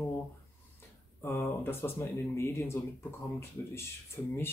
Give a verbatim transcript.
Und das, was man in den Medien so mitbekommt, würde ich für mich